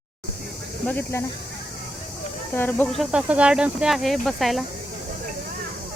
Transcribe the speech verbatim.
बघितलं ना. तर बघू शकता असं गार्डन्स आहे बसायला.